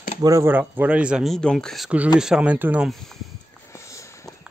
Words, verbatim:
Voilà, voilà, voilà les amis. Donc ce que je vais faire maintenant,